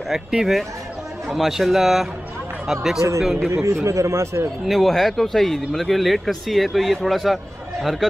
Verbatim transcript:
Active है और माशाल्लाह आप देख सकते हो उनकी खूबसूरती। नहीं वो है तो सही, मतलब कि लेट खस्सी है तो ये थोड़ा सा हरकत